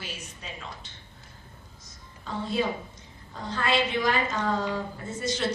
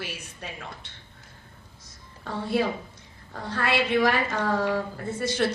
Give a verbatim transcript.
ways than not. Uh, here. Uh, hi everyone, uh, this is Shruti.